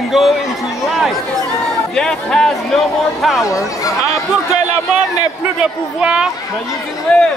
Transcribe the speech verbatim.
Go into life. Death has no more power. Ah, pour que la mort n'ait plus de pouvoir, but you can live.